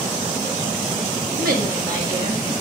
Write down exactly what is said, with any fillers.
Vedi che meglio.